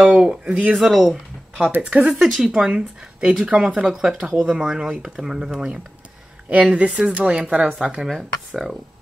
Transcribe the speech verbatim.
So these little poppets, because it's the cheap ones, they do come with a little clip to hold them on while you put them under the lamp. And this is the lamp that I was talking about. So